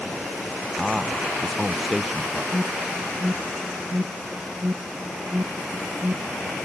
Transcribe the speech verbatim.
Ah, his home station.